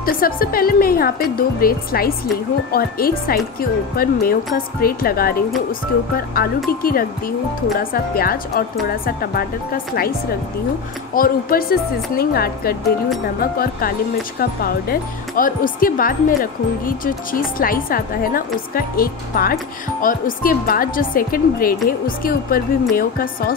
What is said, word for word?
तो सबसे पहले मैं यहाँ पे दो ब्रेड स्लाइस ली हूँ और एक साइड के ऊपर मेयो का स्प्रेड लगा रही हूँ। उसके ऊपर आलू टिक्की रख दी हूँ, थोड़ा सा प्याज और थोड़ा सा टमाटर का स्लाइस रख दी हूँ और ऊपर से सीजनिंग ऐड कर दे रही हूँ, नमक और काली मिर्च का पाउडर। और उसके बाद मैं रखूँगी जो चीज़ स्लाइस आता है ना उसका एक पार्ट, और उसके बाद जो सेकंड ब्रेड है उसके ऊपर भी मेयो का सॉस